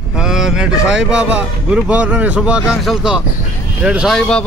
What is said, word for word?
నేటి సాయిబాబా గురు పౌర్ణమి శుభాకాంక్షలతో నేటి సాయిబాబా